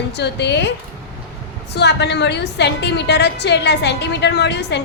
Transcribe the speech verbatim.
પંચોતેર શું આપણને મળ્યું? સેન્ટીમીટર જ છે એટલે સેન્ટીમીટર મળ્યું.